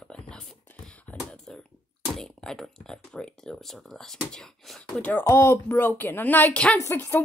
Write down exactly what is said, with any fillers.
but enough. Another thing. I don't. I right. There was our last video, but they're all broken, and I can't fix the